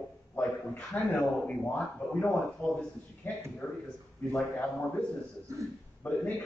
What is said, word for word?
like, we kind of know what we want, but we don't want to tell a business you can't come here because we'd like to have more businesses. But it may